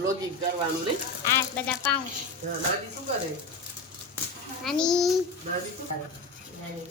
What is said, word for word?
blogging કરવાનું ને આ બધા પાઉં હા દાદી શું કરે નાની દાદી શું કરે નાની